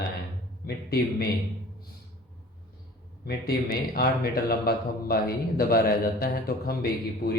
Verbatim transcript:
है। मिट्टी में मिट्टी में आठ मीटर लंबा खंबा ही दबा रह जाता है, तो खंबे की पूरी